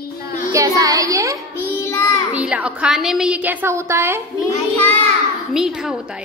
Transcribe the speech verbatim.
कैसा है ये? पीला। पीला। और खाने में ये कैसा होता है? मीठा। मीठा होता है।